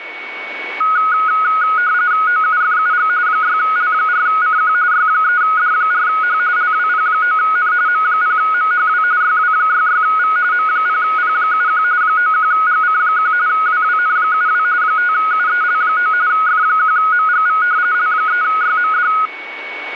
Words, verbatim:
(no speech)